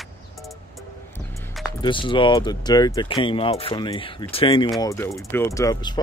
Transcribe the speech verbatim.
So this is all the dirt that came out from the retaining wall that we built up. It's